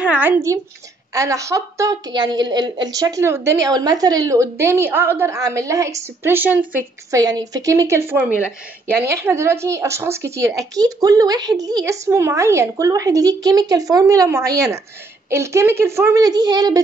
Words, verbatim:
عندي انا حاطه يعني ال ال الشكل اللي قدامي او الماتر اللي قدامي اقدر اعمل لها اكسبريشن في, في يعني في كيميكال فورمولا. يعني احنا دلوقتي اشخاص كتير، اكيد كل واحد ليه اسمه معين، كل واحد ليه كيميكال فورمولا معينه. الكيميكال فورمولا دي هي اللي